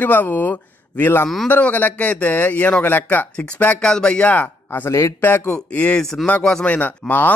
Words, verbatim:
బాబు వీళ్ళందరూ ఒక లెక్క అయితే ఈయన ఒక లెక్క. సిక్స్ ప్యాక్ కాదు భయ్యా, అసలు ఎయిట్ ప్యాక్ ఏ సినిమా కోసమైనా. మా